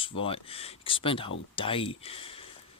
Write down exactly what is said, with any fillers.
right. You can spend a whole day